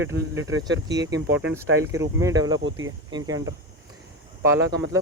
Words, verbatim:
Literature की एक important style के रूप में डेवलप होती है इनके अंडर। पाला का मतलब